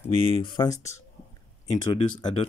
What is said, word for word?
we first introduce a dot